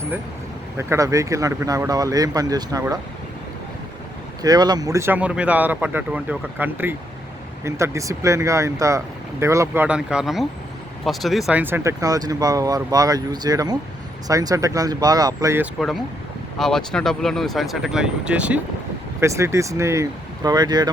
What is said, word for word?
ఎక్కడ వెహికల్ నడిపినా కూడా, వాళ్ళు ఏం పని చేసినా కూడా కేవలం ముడి చమురు మీద ఆధారపడ్డటువంటి ఒక కంట్రీ ఇంత డిసిప్లిన్గా ఇంత డెవలప్ కావడానికి కారణము ఫస్ట్ది సైన్స్ అండ్ టెక్నాలజీని బాగా వారు బాగా యూజ్ చేయడము, సైన్స్ అండ్ టెక్నాలజీ బాగా అప్లై చేసుకోవడము, ఆ వచ్చిన డబ్బులను సైన్స్ అండ్ టెక్నాలజీ యూజ్ చేసి ఫెసిలిటీస్ని ప్రొవైడ్ చేయడం.